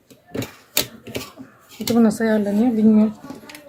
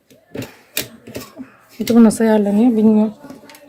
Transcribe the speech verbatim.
Bu nasıl ayarlanıyor bilmiyorum.